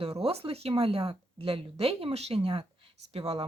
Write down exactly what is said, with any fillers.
дорослих і малят, для людей і мишенят, співала